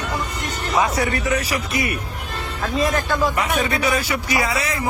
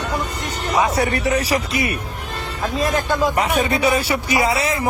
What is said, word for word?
বাসের ভিতরে এসব কি? আর মেয়ের একটা লজ্জা, বাসের ভিতরে এসব কি? আরে